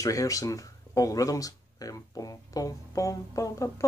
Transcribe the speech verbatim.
rehearsing all the rhythms. Um, boom, boom, boom, boom, boom, boom.